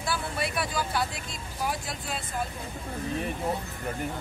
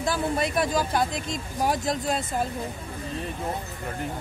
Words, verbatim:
मुंबई का जो आप चाहते हैं कि बहुत जल्द जो है सॉल्व हो, ये जो फ्लडिंग